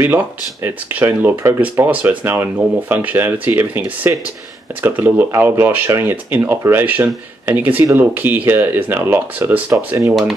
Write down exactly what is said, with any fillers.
relocked. It's showing the little progress bar, so it's now in normal functionality. Everything is set. It's got the little hourglass showing it's in operation, and you can see the little key here is now locked, so this stops anyone